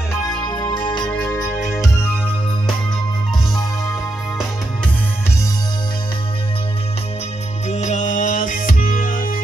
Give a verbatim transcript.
(no speech)